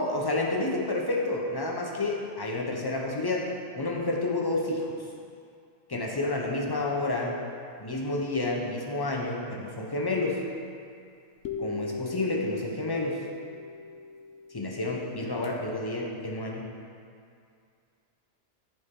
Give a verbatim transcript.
O sea, la entendiste perfecto, nada más que hay una tercera posibilidad. Una mujer tuvo dos hijos que nacieron a la misma hora, mismo día, mismo año, pero no son gemelos. ¿Cómo es posible que no sean gemelos? Si nacieron misma hora, mismo día, mismo año.